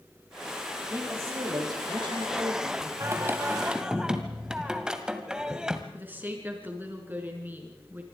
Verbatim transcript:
For the sake of the little good in me, which